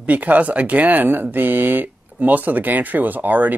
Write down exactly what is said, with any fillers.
because again, the most of the gantry was already